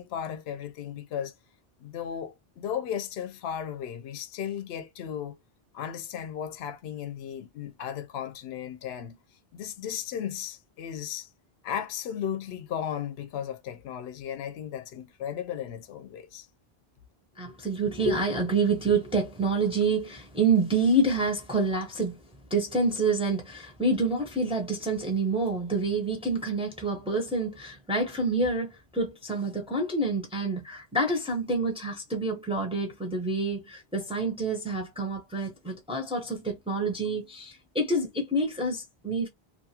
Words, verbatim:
part of everything, because though though we are still far away, we still get to understand what's happening in the n- other continent, and this distance is absolutely gone because of technology, and I think that's incredible in its own ways. Absolutely, I agree with you. Technology indeed has collapsed distances, and we do not feel that distance anymore. The way we can connect to a person right from here to some other continent, and that is something which has to be applauded for the way the scientists have come up with with all sorts of technology. It is it makes us we